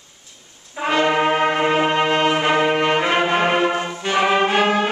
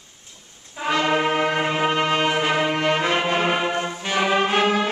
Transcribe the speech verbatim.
(no speech)